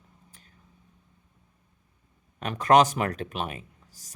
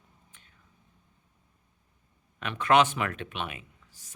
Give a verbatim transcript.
I'm cross multiplying.